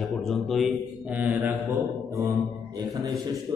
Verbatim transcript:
এ পর্যন্তই রাখবো এবং এখানে শেষ